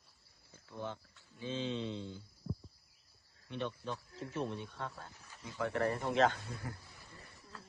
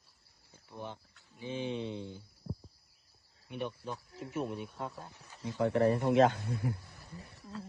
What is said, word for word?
ปวกนี่มีดอกดอกจุ่มๆมันจะคักแล้วมันไปกระไรท้องยาง